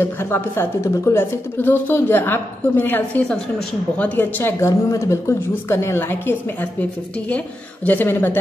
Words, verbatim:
जब घर वापस आती है तो बिल्कुल वैसे। तो दोस्तों आपको मेरे ख्याल से ये सनस्क्रीन मशीन बहुत ही अच्छा है, गर्मियों में तो बिल्कुल यूज करने लायक है। इसमें एस पी एफ फिफ्टी है, जैसे मैंने बताया